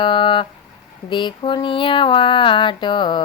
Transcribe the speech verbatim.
देखो निया वाट